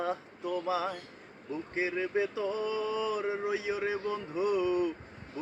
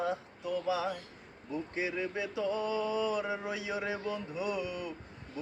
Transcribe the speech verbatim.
তোমায় বুকের ভেতর রইও রে বন্ধু।